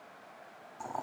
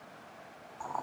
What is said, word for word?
(no speech)